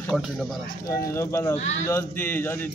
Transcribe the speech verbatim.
country no balance. No balance. Just the just the